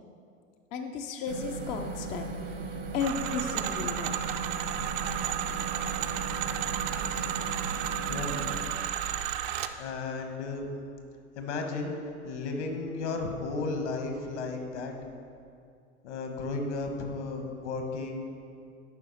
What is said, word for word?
And this stress is constant every single day. And uh, imagine living your whole life like that, uh, growing up, uh, working,